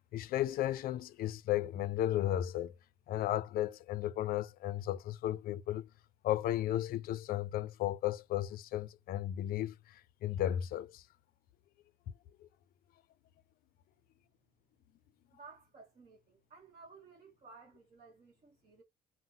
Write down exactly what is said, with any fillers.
Visualizations is like mental rehearsal, and athletes, entrepreneurs, and successful people often use it to strengthen focus, persistence, and belief in themselves. That's fascinating. I never really tried visualization seriously.